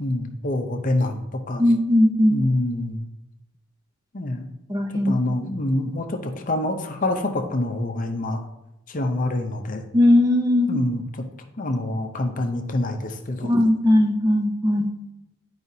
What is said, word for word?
うん、某ベナンとか、うんうんううん。ん、ね、ここらちょっとあの、う辺。ん、もうちょっと北のサハラ砂漠の方が今治安悪いので、うーん。うん、ちょっとあの簡単に行けないですけど、はいはいはいはい。